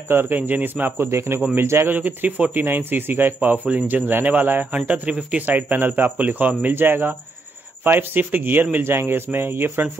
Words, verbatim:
Colour का engine इसमें आपको देखने को मिल जाएगा, जो कि थ्री फोर्टी नाइन सीसी का एक पावरफुल इंजन रहने वाला है। Hunter three fifty side panel पे आपको लिखा हुआ मिल जाएगा। फाइव शिफ्ट गियर मिल जाएंगे इसमें। ये फ्रंट